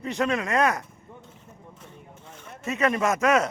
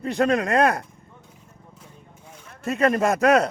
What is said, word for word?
पीछे मिलने हैं, ठीक है नहीं बात।